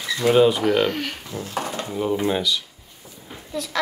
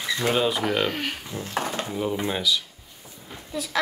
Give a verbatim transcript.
What else we have? A little mess.